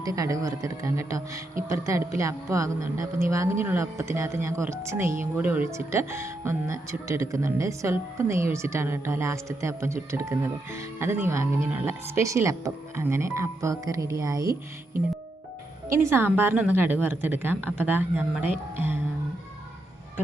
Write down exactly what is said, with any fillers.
കടുക് വറുത്തെടുക്കാം കേട്ടോ. ഇപ്പുറത്തെ അടുപ്പിൽ അപ്പം ആകുന്നുണ്ട്. അപ്പോൾ നിവാങ്ങിനുള്ള അപ്പത്തിനകത്ത് ഞാൻ കുറച്ച് നെയ്യും കൂടി ഒഴിച്ചിട്ട് ഒന്ന് ചുട്ടെടുക്കുന്നുണ്ട്. സ്വല്പം നെയ്യ് ഒഴിച്ചിട്ടാണ് കേട്ടോ ലാസ്റ്റത്തെ അപ്പം ചുട്ടെടുക്കുന്നത്. അത് നിവാങ്ങിനുള്ള സ്പെഷ്യൽ അപ്പം. അങ്ങനെ അപ്പമൊക്കെ റെഡിയായി. ഇനി ഇനി സാമ്പാറിനൊന്ന് കടുക് വറുത്തെടുക്കാം. അപ്പോൾ ദാ നമ്മുടെ